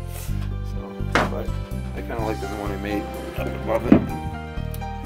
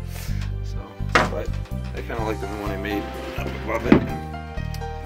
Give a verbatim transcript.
So, but I kind of like the one I made up above it.